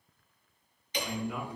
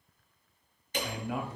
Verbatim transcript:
I am not